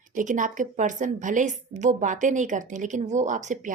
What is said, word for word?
लेकिन आपके पर्सन भले वो बातें नहीं करते, लेकिन वो आपसे प्यार